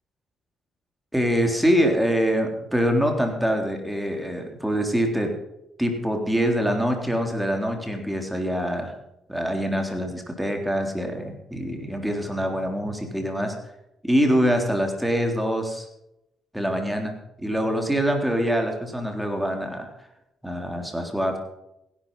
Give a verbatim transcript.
Eh, sí, eh, pero no tan tarde. Eh, eh, por decirte, tipo diez de la noche, once de la noche, empieza ya a llenarse las discotecas y, eh, y empieza a sonar buena música y demás. Y dura hasta las tres dos de la mañana. Y luego lo cierran, pero ya las personas luego van a, a su, a su auto.